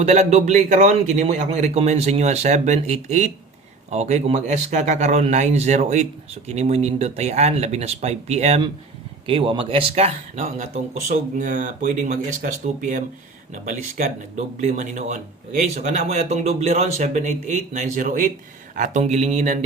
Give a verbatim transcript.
Dalag doble karon kini mo akong i-recommend sa inyo seven eight eight. Okay, kung mag-S ka ka karon nine zero eight. So kini mo nindot tayaan labi na five p m. Okay, wa mag-S ka, no? Ang atong kusog nga pwedeng mag-S ka two p m na baliskad nagdoble man hinoon. Okay, so kana mo atong doble ron seven eight eight nine zero eight atong gilinginan